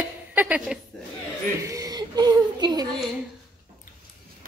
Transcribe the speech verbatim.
Es que...